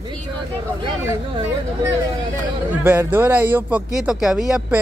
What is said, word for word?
Verdura y un poquito que había, pero